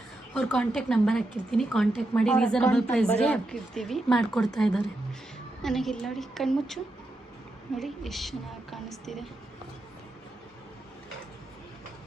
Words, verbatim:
ಅವ್ರ contact number ಹಾಕಿರ್ತೀನಿ, contact ಮಾಡಿ ರೀಸನಬಲ್ ಪ್ರೈಸ್ಗೆ ಹಾಕಿರ್ತೀವಿ, ಮಾಡಿಕೊಡ್ತಾ ಇದ್ದಾರೆ. ನನಗಿಲ್ಲ ನೋಡಿ, ಕಣ್ಮುಚ್ಚು ನೋಡಿ ಎಷ್ಟು ಚೆನ್ನಾಗಿ ಕಾಣಿಸ್ತಿದೆ.